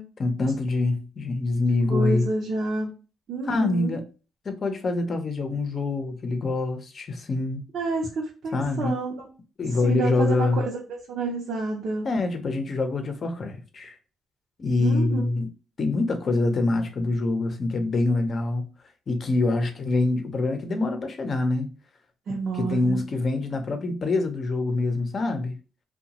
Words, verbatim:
Tem um tanto de, de, de esmigo aí. Coisa já. Ah, Uhum. amiga, você pode fazer talvez de algum jogo que ele goste, assim, É isso que eu fico sabe? pensando. Igual Sim, ele dá pra fazer uma joga. coisa personalizada. É, tipo, a gente joga World of Warcraft. Uhum. E tem muita coisa da temática do jogo, assim, que é bem legal. E que eu acho que vende. O problema é que demora pra chegar, né? Porque tem Demora. uns que vende na própria empresa do jogo mesmo, sabe?